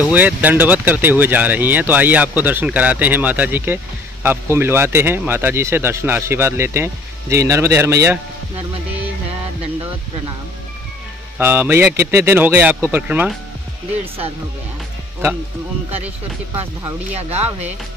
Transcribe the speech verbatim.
हुए दंडवत करते हुए जा रही हैं। तो आइए आपको दर्शन कराते हैं माता जी के, आपको मिलवाते हैं माता जी से, दर्शन आशीर्वाद लेते हैं जी। नर्मदे हर मैया। नर्मदे हर, दंडवत प्रणाम। मैया कितने दिन हो गए आपको परिक्रमा? डेढ़ साल हो गया। ओमकारेश्वर के पास धावड़िया गांव है,